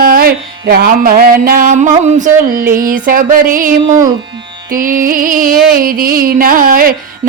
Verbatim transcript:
ராமநாமம் சொல்லி சபரி முக்தி எய்தினாள்.